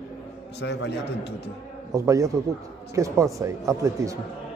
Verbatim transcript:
Ho sbagliato in tutto. Ho sbagliato tutto? Che sport sei? Atletismo.